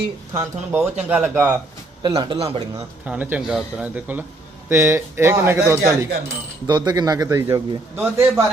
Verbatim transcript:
ਥਾਂ ਥਣ ਬਹੁਤ ਚੰਗਾ ਲੱਗਾ, ਢੱਲਾਂ ਢੱਲਾਂ ਬੜੀਆਂ, ਥਣ ਚੰਗਾ ਉਤਰਾ ਇਹਦੇ ਕੋਲ। ਤੇ ਇਹ ਕਿੰਨਾ ਕੁ ਦੁੱਧ ਵਾਲੀ, ਦੁੱਧ ਕਿੰਨਾ ਕੁ ਦਈ ਜਾਊਗੀ? ਦੁੱਧ